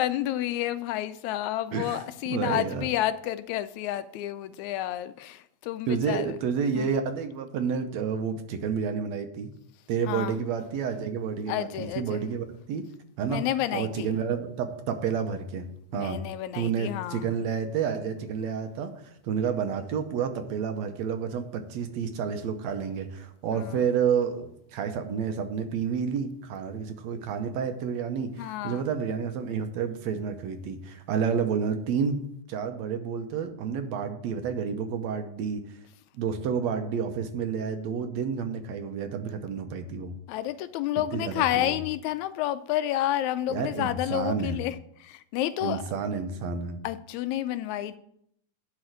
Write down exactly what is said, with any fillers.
बंद हुई है भाई साहब, वो सीन वही आज भी यार। याद करके हंसी आती है मुझे यार। तुम तुझे बेचारे। तुझे ये याद है एक बार अपन ने जो वो चिकन बिरयानी बनाई थी। तेरे बर्थडे की हाँ। बात थी, अजय के बर्थडे की बात थी, अजय किसी अजय। बर्थडे की बात थी, है ना। मैंने बनाई और थी। चिकन बिरयानी तप, तपेला भर के। मैंने हाँ, बनाई तूने थी हाँ। चिकन ले आए थे, अजय चिकन ले आया था। तूने कहा बनाते हो पूरा तपेला भर के, लोग सब पच्चीस तीस चालीस लोग खा लेंगे। और हाँ। फिर अ, खाए सबने सबने पी भी ली, खाना किसी को कोई खा नहीं पाया इतनी बिरयानी। तुझे हाँ। पता है बिरयानी का सब एक हफ्ते फ्रिज में रखी हुई थी। अलग अलग बोलना, तीन चार बड़े बोलते हमने बांट दी, पता है, गरीबों को बांट दी, दोस्तों को बांट दी, ऑफिस में ले आए, दो दिन हमने खाई वो बिरयानी, तब भी खत्म नहीं हो पाई थी वो। अरे तो तुम लोग इतनी ने ज्यादा खाया थी वो। ही नहीं था ना प्रॉपर यार, हम लोग ने यार ज्यादा लोगों इंसान के है, लिए। नहीं तो इंसान इंसान है। अज्जू ने बनवाई